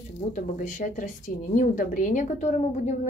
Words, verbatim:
Будут обогащать растения. Не удобрения, которые мы будем вносить,